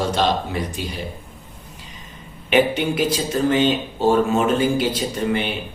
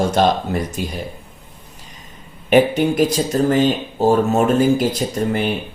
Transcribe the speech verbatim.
सफलता मिलती है। एक्टिंग के क्षेत्र में और मॉडलिंग के क्षेत्र में